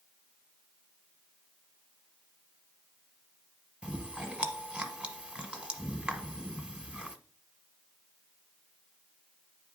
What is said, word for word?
(no speech)